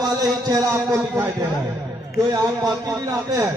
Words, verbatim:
वाले ही चेहरा आपको दिखाई दे रहा है, जो यहाँ पार्टी में आते हैं।